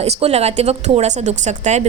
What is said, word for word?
इसको लगाते वक्त थोड़ा सा दुख सकता है।